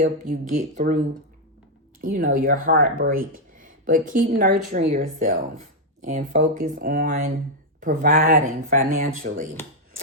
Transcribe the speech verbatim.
help you get through, you know, your heartbreak. But keep nurturing yourself and focus on providing financially.